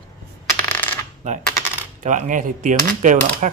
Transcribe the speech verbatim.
Đấy, các bạn nghe thấy tiếng kêu nó khác